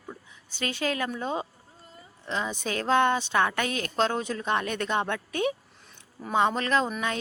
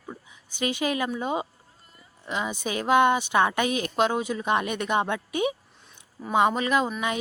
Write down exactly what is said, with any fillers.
శ్రీశైలంలో సేవ స్టార్ట్ అయ్యి ఎక్కువ రోజులు కాలేదు కాబట్టి మామూలుగా ఉన్నాయి.